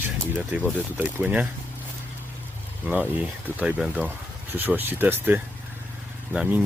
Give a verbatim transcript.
ile tej wody tutaj płynie. No i tutaj będą w przyszłości testy na mini